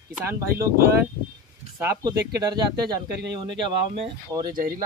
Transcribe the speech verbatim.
किसान भाई लोग जो है सांप को देख के डर जाते हैं जानकारी नहीं होने के अभाव में, और ये जहरीला